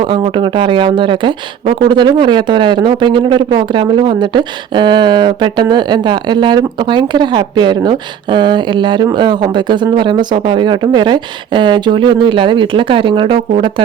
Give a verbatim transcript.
അങ്ങോട്ടും ഇങ്ങോട്ടും അറിയാവുന്നവരൊക്കെ, അപ്പോൾ കൂടുതലും അറിയാത്തവരായിരുന്നു. അപ്പോൾ ഇങ്ങനെയുള്ളൊരു പ്രോഗ്രാമിൽ വന്നിട്ട് പെട്ടെന്ന് എന്താ എല്ലാവരും ഭയങ്കര ഹാപ്പി ആയിരുന്നു. എല്ലാവരും ഹോം ബേക്കേഴ്സ് എന്ന് പറയുമ്പോൾ സ്വാഭാവികമായിട്ടും വേറെ ജോലിയൊന്നും ഇല്ലാതെ വീട്ടിലെ കാര്യങ്ങളുടെ കൂടെ